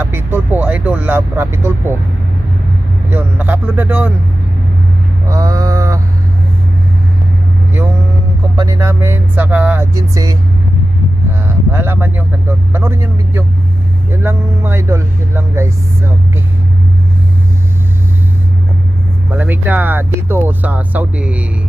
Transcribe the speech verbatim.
Rapi Tulfo, Idol Love Rapi Tulfo. Yun, naka-upload na doon. uh, Yung company namin saka agency, uh, malalaman nyo nandun. Panoorin nyo yung video. Yun lang mga idol, yun lang guys. Okay, malamig na dito sa Saudi.